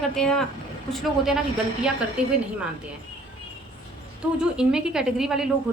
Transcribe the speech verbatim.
करते हैं, कुछ लोग होते हैं ना कि गलतियाँ करते हुए नहीं मानते हैं। तो जो इनमें की कैटेगरी वाले लोग